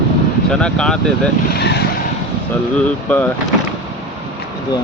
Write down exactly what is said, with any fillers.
ಚೆನ್ನಾಗಿ ಕಾಣ್ತಿದೆ. ಸ್ವಲ್ಪ ಇದು